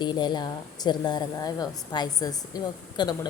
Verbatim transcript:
ടീനയില, ചെറുനാരങ്ങ, ഇവ സ്പൈസസ് ഇവയൊക്കെ നമ്മുടെ